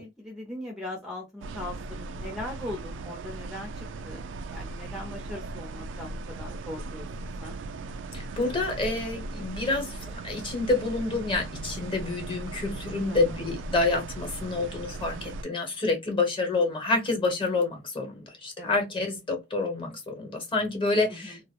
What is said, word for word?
ilgili dedin ya, biraz altını kazdım. Neler buldun? Orada neden çıktı? Yani neden başarısız olmaktan bu kadar korkuyorsun sen? Burada, eee, biraz içinde bulunduğum, yani içinde büyüdüğüm kültürün de bir dayatmasının olduğunu fark ettim. Yani sürekli başarılı olma. Herkes başarılı olmak zorunda. İşte herkes doktor olmak zorunda. Sanki Hı böyle hı.